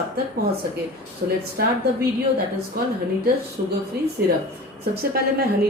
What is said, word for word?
तक पहुंच सके। So let's start the video that is called Honey touch sugar free syrup. सबसे पहले मैं हनी